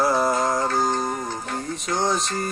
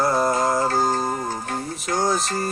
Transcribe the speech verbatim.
বিশ্বসী